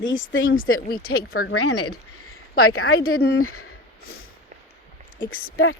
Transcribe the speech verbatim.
these things that we take for granted. Like, I didn't expect